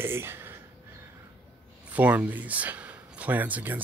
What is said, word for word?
form these plans against